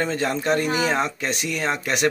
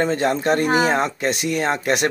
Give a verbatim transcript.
में जानकारी नहीं है, आँख कैसी है, आँख कैसे